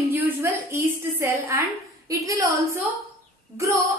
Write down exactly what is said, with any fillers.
individual yeast cell and it will also grow